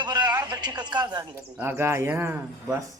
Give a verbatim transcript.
बरं अर्ध ठीकच का झाली अगं या बस